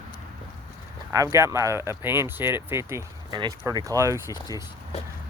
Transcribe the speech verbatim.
I've got my opinion set at fifty, and it's pretty close. It's just